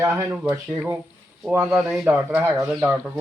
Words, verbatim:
ਇਹਨੂੰ ਬੱਚੇ ਕੋ ਉਹ ਆਂਦਾ ਨਹੀਂ ਡਾਕਟਰ ਹੈਗਾ ਤੇ ਡਾਕਟਰ